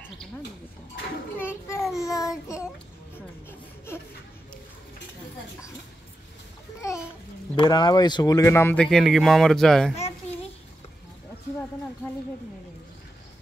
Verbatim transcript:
থাকে না দুধটা बेराना भाई स्कूल के नाम देखे इनकी माँ मर जाए अच्छी बात है ना, खाली पेट नहीं।